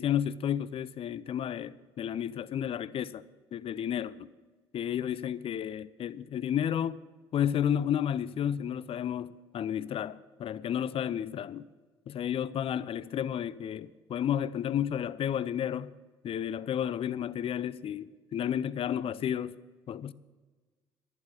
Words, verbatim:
decían los estoicos es el tema de, de la administración de la riqueza, de, del dinero, ¿no? Que ellos dicen que el, el dinero puede ser una, una maldición si no lo sabemos administrar, para el que no lo sabe administrar, ¿no? O sea, ellos van al, al extremo de que podemos depender mucho del apego al dinero, de, del apego de los bienes materiales y finalmente quedarnos vacíos, pues,